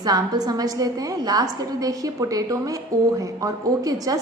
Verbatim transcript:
Example समझ लेते हैं। लास्ट लेटर देखिए पोटैटो में ओ है और ओ के जस्ट